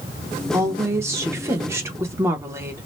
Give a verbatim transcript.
Always she finished with marmalade.